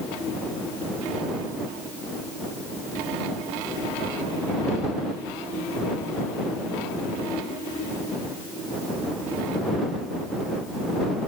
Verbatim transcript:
(no speech)